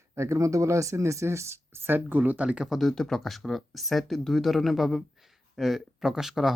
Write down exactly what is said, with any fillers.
একের মধ্যে বলা হয়েছে নিচের সেটগুলো তালিকা পদ্ধতিতে প্রকাশ করা। সেট দুই ধরনের ভাবে প্রকাশ করা